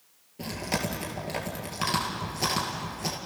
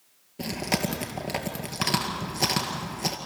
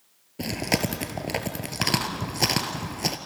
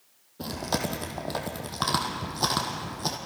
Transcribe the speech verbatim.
(no speech)